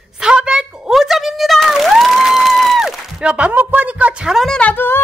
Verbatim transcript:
사백오 점입니다. 야, 맘먹고 하니까 잘하네 나도.